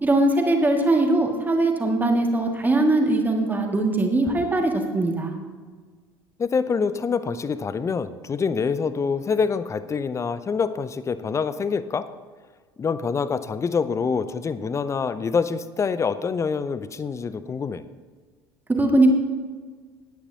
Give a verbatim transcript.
이런 세대별 차이로 사회 전반에서 다양한 의견과 논쟁이 활발해졌습니다. 세대별로 참여 방식이 다르면 조직 내에서도 세대 간 갈등이나 협력 방식에 변화가 생길까? 이런 변화가 장기적으로 조직 문화나 리더십 스타일에 어떤 영향을 미치는지도 궁금해. 그 부분이